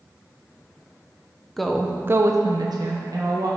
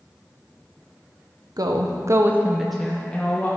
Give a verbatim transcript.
Go. Go with him, Mitya, and I'll walk